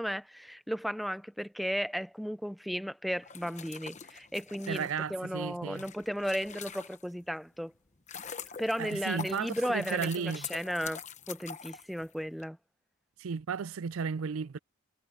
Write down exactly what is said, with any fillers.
me lo fanno anche perché è comunque un film per bambini e quindi non ragazzi, potevano, sì, sì. non potevano renderlo proprio così tanto. Però eh, nel, sì, nel libro è veramente una scena potentissima quella. Sì, il pathos che c'era in quel libro